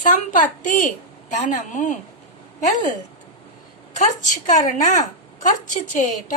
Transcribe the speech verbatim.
సంపత్తి ధనము, వెల్త్. ఖర్చు కరణ ఖర్చు చేయటం.